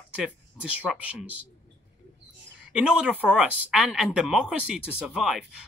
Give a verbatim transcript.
disruptions. In order for us and, and democracy to survive,